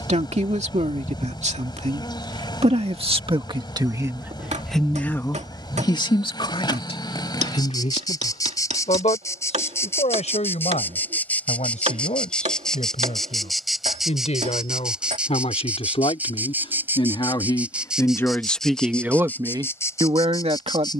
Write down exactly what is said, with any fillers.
Donkey was worried about something, but I have spoken to him, and now he seems quiet and reasonable. Well, but before I show you mine, I want to see yours, dear Pinocchio. Indeed, I know how much he disliked me, and how he enjoyed speaking ill of me. You're wearing that cotton